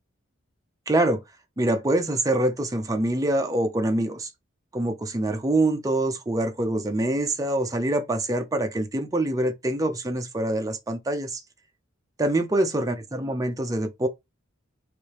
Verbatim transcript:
Claro, mira, puedes hacer retos en familia o con amigos, como cocinar juntos, jugar juegos de mesa o salir a pasear para que el tiempo libre tenga opciones fuera de las pantallas. También puedes organizar momentos de deporte